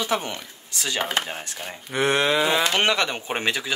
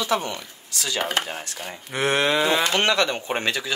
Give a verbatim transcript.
多分筋あるんじゃないですかね。へえ。でもこの中でもこれめちゃくちゃ